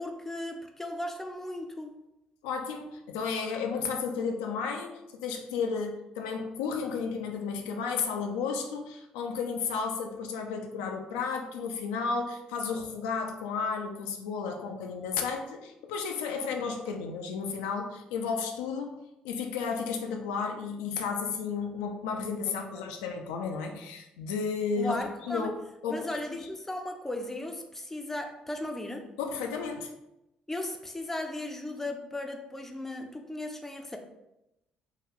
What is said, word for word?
porque, porque ele gosta muito. Ótimo, então é, é muito fácil de fazer também, só tens que ter também um curry, um bocadinho de pimenta também fica bem, sal a gosto, ou um bocadinho de salsa, depois também para decorar o prato, no final fazes o refogado com alho, com cebola, com um bocadinho de azeite, depois enfrega aos bocadinhos e no final envolves tudo e fica, fica espetacular e, e faz assim uma, uma apresentação que os outros também comem, não é? De... Claro, não, ou... Mas olha, diz-me só uma coisa, eu se precisar, estás-me a ouvir? Estou perfeitamente. Eu se precisar de ajuda para depois me... Tu conheces bem a receita?